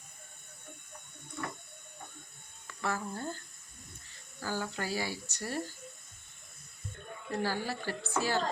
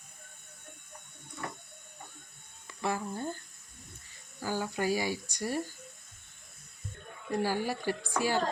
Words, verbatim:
பாருங்கள், நல்லா ஃப்ரை ஆயிடுச்சு. இது நல்லா கிரிப்ஸியாக இருக்கும்.